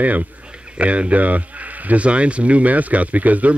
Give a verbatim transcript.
am, and uh, design some new mascots, because they're